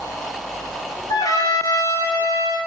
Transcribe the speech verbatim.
(no speech)